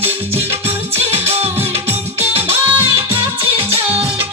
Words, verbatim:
(no speech)